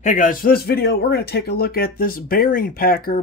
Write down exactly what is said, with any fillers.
Hey guys, for this video we're going to take a look at this bearing packer